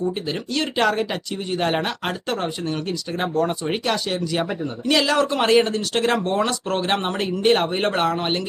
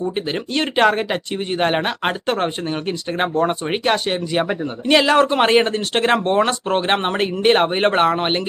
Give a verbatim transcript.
കൂട്ടിത്തരും. ഈ ഒരു target achieve ചെയ്താലാണ് അടുത്ത പ്രാവശ്യം നിങ്ങൾക്ക് ഇൻസ്റ്റാഗ്രാം ബോണസ് വഴി ക്യാഷ് ഏൺ ചെയ്യാൻ പറ്റുന്നത്. ഇനി എല്ലാവർക്കും അറിയേണ്ടത് ഇൻസ്റ്റാഗ്രാം ബോണസ് പ്രോഗ്രാം നമ്മുടെ ഇന്ത്യയിൽ അവൈലബിൾ ആണോ അല്ലെങ്കിൽ